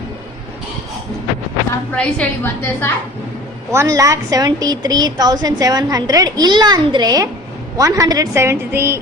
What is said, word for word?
Price ಹೇಳಿ ಮತ್ತೆ sir. One lac seventy three thousand seven hundred ಇಲ್ಲ ಅಂದ್ರೆ ಒನ್ ಹಂಡ್ರೆಡ್ ಸೆವೆಂಟಿ ತ್ರೀ